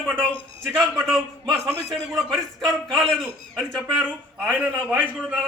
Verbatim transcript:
పడ్డావు చికాకు పడ్డావు మా సమస్యను కూడా పరిష్కారం కాలేదు అని చెప్పారు. ఆయన నా వాయిస్ కూడా